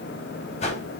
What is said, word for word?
(no speech)